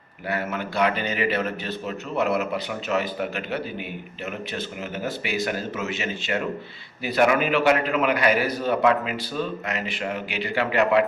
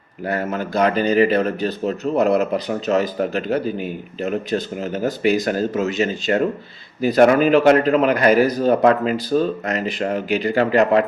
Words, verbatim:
మన garden area develop చేసుకోవచ్చు. వాళ్ళ వాళ్ళ పర్సనల్ చాయిస్ తగ్గట్టుగా దీన్ని డెవలప్ చేసుకునే విధంగా స్పేస్ అనేది ప్రొవిజన్ ఇచ్చారు. దీని సరౌండింగ్ లొకాలిటీలో మనకు high-rise apartments and gated community apartments